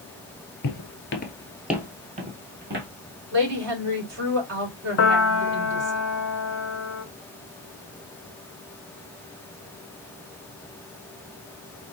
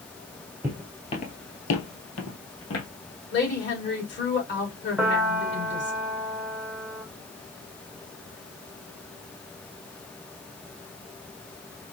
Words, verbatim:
Lady Henry threw out her hand in dismay.